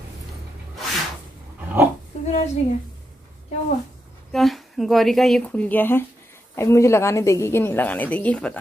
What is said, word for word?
क्यों नाच रही है, क्या हुआ? का गौरी का ये खुल गया है, अब मुझे लगाने देगी कि नहीं लगाने देगी पता